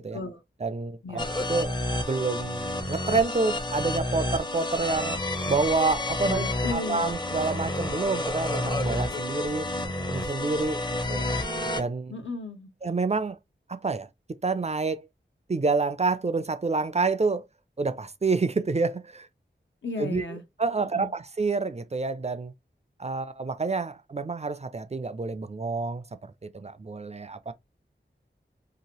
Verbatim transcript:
Gitu ya, Betul, dan iya. waktu itu belum ngetren tuh adanya porter-porter yang bawa apa namanya, barang segala macam, belum, kita memang bawa sendiri, ini sendiri, gitu. Dan, Mhm. ya memang apa ya, kita naik tiga langkah, turun satu langkah itu udah pasti gitu ya. Iya Jadi iya, heeh, karena mhm. pasir gitu ya dan, eee, makanya memang harus hati-hati nggak boleh bengong seperti itu, nggak boleh apa